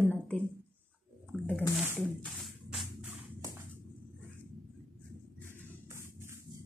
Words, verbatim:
natin. Dagdagan natin.